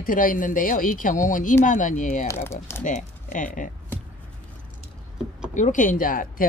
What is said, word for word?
들어있는데요. 이 경홍은 이만 원이에요, 여러분. 네, 예, 예. 요렇게 이제